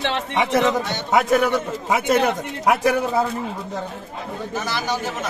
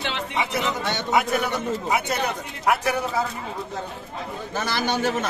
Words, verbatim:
আচ্ছা আচ্ছা আচ্ছা আচ্ছা কারণ